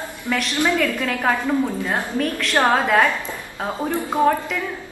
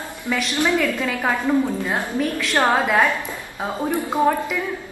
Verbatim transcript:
measurement എടുക്കണേക്കാട്ടിനും മുന്നേ make sure that ഒരു cotton